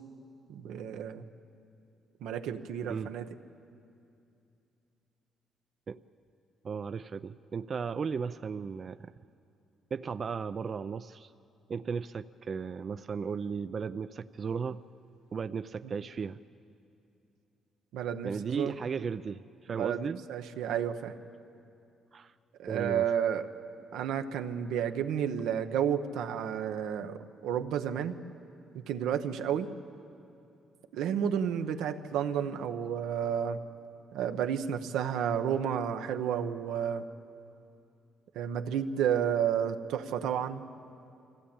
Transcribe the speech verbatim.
ومراكب الكبيرة امم الفنادق. اه عارفها دي. انت قول لي مثلا، نطلع بقى بره عن مصر. انت نفسك آه، مثلا قول لي بلد نفسك تزورها وبلد نفسك تعيش فيها. بلد يعني نفسي دي حاجة أزورها. غير دي، فاهم بلد قصدي؟ نفسي أعيش فيها، أيوة فاهم. قول لي مثلا. آه، أنا كان بيعجبني الجو بتاع آه، أوروبا زمان، يمكن دلوقتي مش قوي، اللي هي المدن بتاعت لندن أو آه، آه، باريس نفسها، روما حلوة، ومدريد تحفة طبعا.